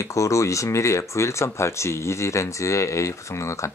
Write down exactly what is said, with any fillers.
니코루 이십 밀리미터 에프 일 점 팔 지 이 디 렌즈의 에이에프 성능을 간